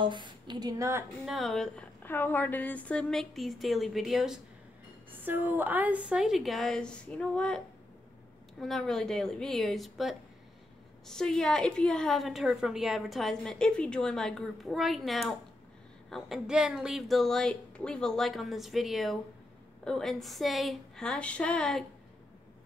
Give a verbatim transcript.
You do not know how hard it is to make these daily videos. So I decided, guys, you know what? Well, not really daily videos, but so yeah, if you haven't heard from the advertisement, if you join my group right now, oh, and then leave the like, leave a like on this video, oh, and say hashtag